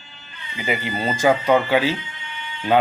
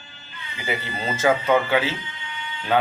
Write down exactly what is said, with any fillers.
এটা কি মোচার তরকারি।